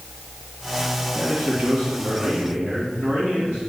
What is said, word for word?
Mister Joseph Norlani here, nor any of his